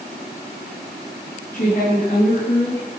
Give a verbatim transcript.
Do you have an undercurve?